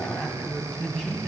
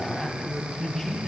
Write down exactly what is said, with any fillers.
Accurate teaching